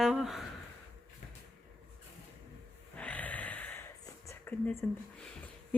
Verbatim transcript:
아, 진짜 끝내준다.